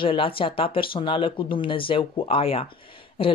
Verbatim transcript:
relația ta personală cu Dumnezeu cu aia.